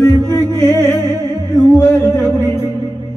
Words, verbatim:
Living in the world of